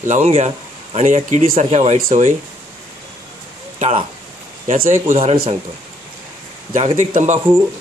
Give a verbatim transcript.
लावून घ्या आणि या किडीसारख्या वाईट सवयी टाळा. याचं एक उदाहरण सांगतो. जागतिक तंबाखू